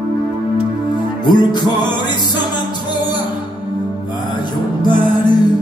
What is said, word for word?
Bor kvar i samma tvåa. Vad jobbar du?